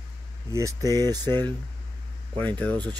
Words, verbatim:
y este es el cuarenta y dos ochenta.